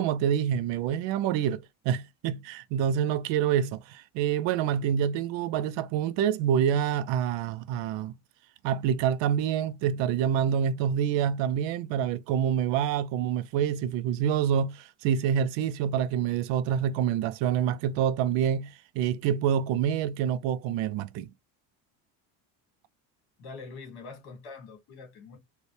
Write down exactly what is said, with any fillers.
como te dije, me voy a morir. Entonces no quiero eso. Eh, bueno, Martín, ya tengo varios apuntes. Voy a, a- a aplicar también. Te estaré llamando en estos días también para ver cómo me va, cómo me fue, si fui juicioso, si hice ejercicio, para que me des otras recomendaciones, más que todo también, eh, qué puedo comer, qué no puedo comer, Martín. Dale, Luis, me vas contando. Cuídate mucho.